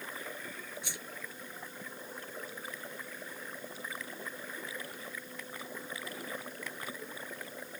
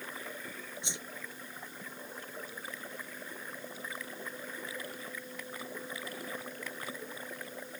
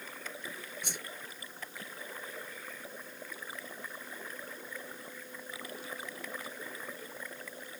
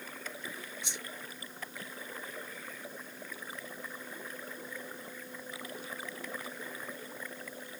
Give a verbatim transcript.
(no speech)